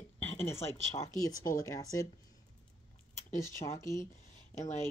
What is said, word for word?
and it's like chalky. It's folic acid. It's chalky, and like